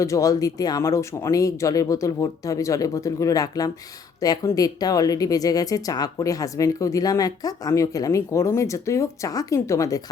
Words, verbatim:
জল দিতে আমারও অনেক জলের বোতল ভরতে হবে, জলের বোতলগুলো রাখলাম। তো এখন দেড়টা অলরেডি বেজে গেছে, চা করে হাজব্যান্ডকেও দিলাম এক কাপ, আমিও খেলাম। এই গরমে যতই হোক চা কিন্তু আমাদের